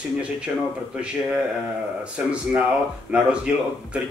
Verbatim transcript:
Upřímně řečeno, protože jsem znal, na rozdíl od